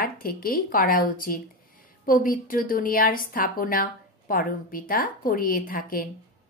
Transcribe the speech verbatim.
আর থেকেই করা উচিত। পবিত্র দুনিয়ার স্থাপনা পরমপিতা করিয়ে থাকেন।